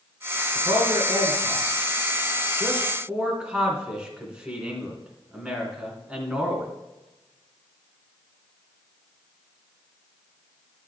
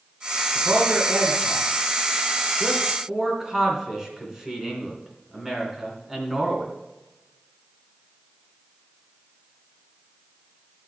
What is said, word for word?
Before their egg hatched, just four codfish could feed England, America, and Norway.